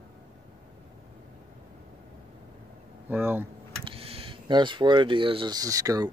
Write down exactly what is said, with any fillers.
Well, that's what it is. It's a scope.